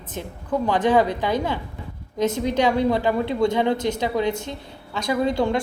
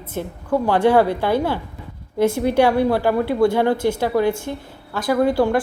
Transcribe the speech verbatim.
খুব মজা হবে, তাই না? রেসিপিটা আমি মোটামুটি বোঝানোর চেষ্টা করেছি, আশা করি তোমরা